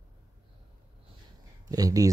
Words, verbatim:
Đây, đi